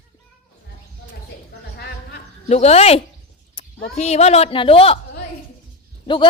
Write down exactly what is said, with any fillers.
ลูกเอ้ยบอกขี่ว่ารถนะลูกลูกเอ้ย